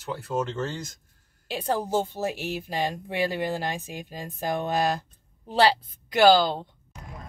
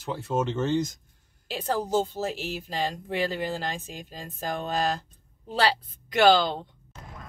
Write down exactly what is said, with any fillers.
twenty-four degrees. It's a lovely evening, really, really nice evening. So uh, let's go.